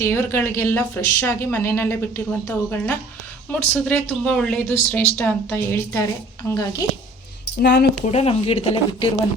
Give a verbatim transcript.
ದೇವ್ರುಗಳಿಗೆಲ್ಲ fresh ಆಗಿ ಮನೆಯಲ್ಲೇ ಬಿಟ್ಟಿರುವಂಥ ಹೂಗಳನ್ನ ಮುಡಿಸಿದ್ರೆ ತುಂಬ ಒಳ್ಳೆಯದು, ಶ್ರೇಷ್ಠ ಅಂತ ಹೇಳ್ತಾರೆ. ಹಂಗಾಗಿ ನಾನು ಕೂಡ ನಮ್ಮ ಗಿಡದಲ್ಲೇ ಬಿಟ್ಟಿರುವಂಥ